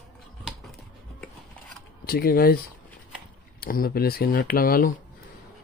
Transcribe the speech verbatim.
ठीक है गाइस, मैं पहले इसके नट लगा लूँ।